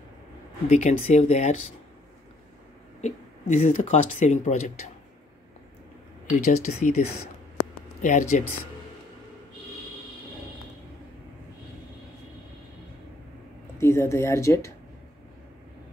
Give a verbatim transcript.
we can save the ads. This is the cost saving project. You just see this Airjets. These are the Airjet.